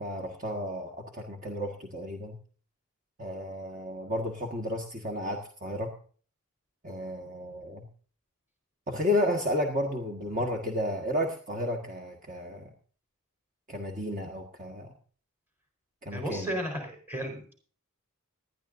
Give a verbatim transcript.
فرحتها أكتر مكان روحته تقريبا. آه برضو بحكم دراستي فأنا قاعد في القاهرة. آه طب خليني بقى أسألك برضو بالمرة كده، إيه رأيك في القاهرة ك... ك... كمدينة أو ك... بص كمكان؟ انا هي